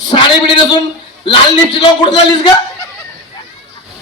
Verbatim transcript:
साडी बिडी नसून लाल लिपस्टिक लावून कुठे चाललीस का?